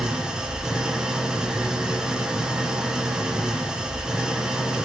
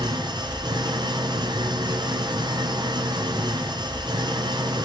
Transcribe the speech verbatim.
(no speech)